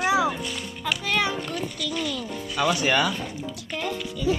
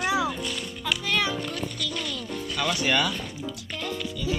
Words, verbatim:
Bro, aku yang guntingin. Awas ya. Oke. Okay. Ini